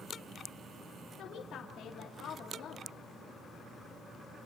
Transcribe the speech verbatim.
So we thought they'd let all the